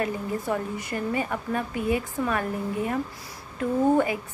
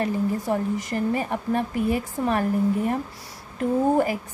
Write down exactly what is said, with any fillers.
कर लेंगे सॉल्यूशन में, अपना पी एक्स मान लेंगे हम टू एक्स